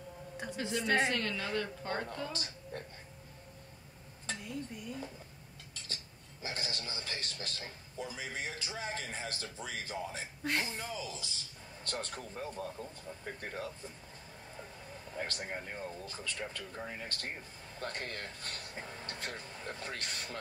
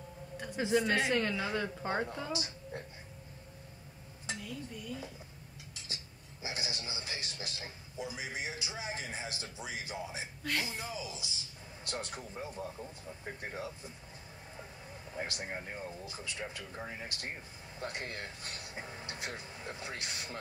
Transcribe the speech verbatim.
Doesn't Is it stay. missing another part though? Maybe. Maybe there's another piece missing. Or maybe a dragon has to breathe on it. Who knows? So it's a cool bell buckle. I picked it up, and next thing I knew, I woke up strapped to a gurney next to you. Lucky you. For a brief moment.